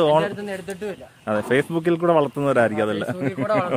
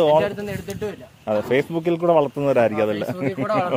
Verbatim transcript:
അതെ, ഫേസ്ബുക്കിൽ കൂടെ വളർത്തുന്നവരായിരിക്കും അതല്ല.